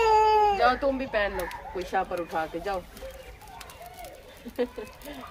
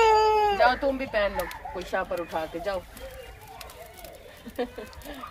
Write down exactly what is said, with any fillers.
जाओ तुम भी पहन लो कोई शापर उठा के जाओ।